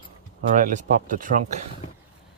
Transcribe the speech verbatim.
Alright, let's pop the trunk.